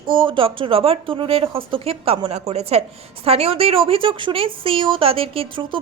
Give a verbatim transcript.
ও doctor Robert তুলুরের হস্তক্ষেপ কামনা করেছেন। স্থানীয়দের অভিযোগ শুনে সিইও তাদেরকে দ্রুত